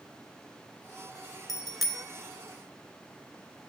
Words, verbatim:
(no speech)